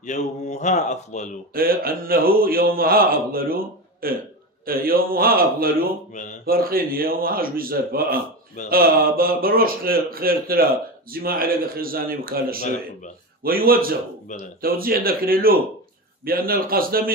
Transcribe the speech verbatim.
يومها أفضل أنه يومها أفضل يومها أفضل فرقين يومها بزرفاء بروش خير خير ترى زماع لك خزاني بكال الشرعي ويوجه توزيع ذكر له بأن القصد